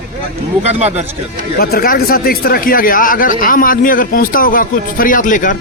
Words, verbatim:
मुकदमा दर्ज किया। पत्रकार के साथ इस तरह किया गया, अगर आम आदमी अगर पहुंचता होगा कुछ फरियाद लेकर